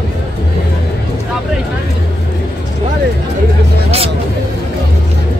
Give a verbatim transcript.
Vale.